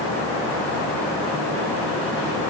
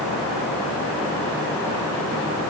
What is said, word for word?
(no speech)